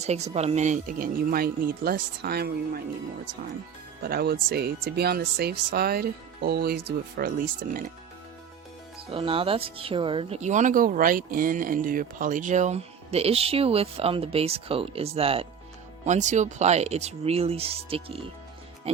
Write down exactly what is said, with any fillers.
takes about a minute. Again, you might need less time or you might need more time, but I would say to be on the safe side, always do it for at least a minute. So now that's cured, you want to go right in and do your polygel. The issue with um the base coat is that once you apply it, it's really sticky.